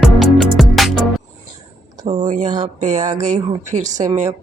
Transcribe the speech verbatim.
तो यहाँ पे आ गई हूँ फिर से मैं